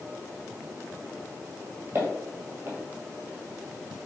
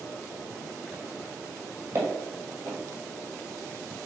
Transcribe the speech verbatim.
(no speech)